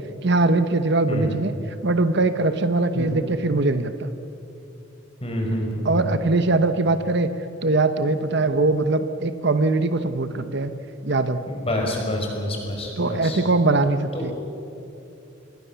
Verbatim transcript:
कि हाँ अरविंद केजरीवाल बनने चाहिए, बट उनका एक करप्शन वाला केस देख के फिर मुझे नहीं लगता। हम्म हम्म, और अखिलेश यादव की बात करें तो यार तुम्हें पता है वो मतलब एक कम्युनिटी को सपोर्ट करते हैं, यादव को, बस बस बस बस तो बस। ऐसे को हम बना नहीं तो सकते।